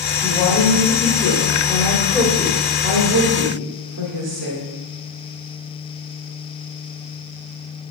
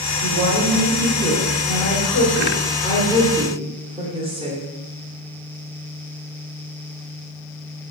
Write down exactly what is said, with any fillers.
Whatever you need to do, I am cooking. I will be for his sake.